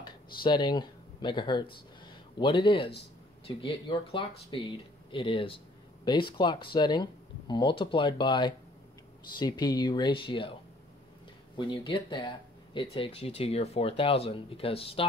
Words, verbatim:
setting, megahertz. What it is, to get your clock speed, it is base clock setting multiplied by C P U ratio. When you get that, it takes you to your four thousand, because stop